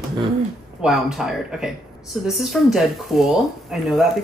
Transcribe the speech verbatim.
Mm. Wow, I'm tired. Okay, so this is from Deadcool. I know that because